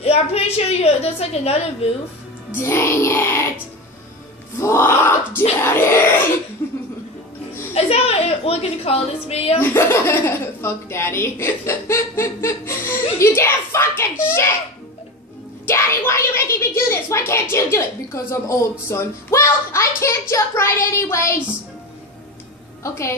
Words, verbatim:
Yeah, I'm pretty sure you. There's like another roof. Dang it! Fuck, Daddy! Is that what we're gonna call this video? Fuck, Daddy. You did fucking shit! Daddy, why are you making me do this? Why can't you do it? Because I'm old, son. Well, I can't jump right anyways. Okay.